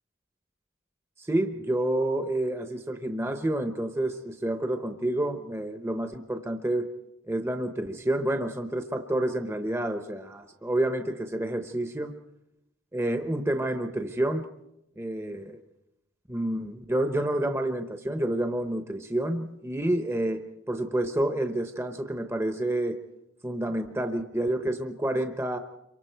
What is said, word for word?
Sí, yo eh, asisto al gimnasio, entonces estoy de acuerdo contigo. Eh, lo más importante es la nutrición. Bueno, son tres factores en realidad, o sea, obviamente que hacer ejercicio, eh, un tema de nutrición. eh, mm, yo, yo no lo llamo alimentación, yo lo llamo nutrición y, eh, por supuesto, el descanso que me parece fundamental. Diría yo que es un cuarenta.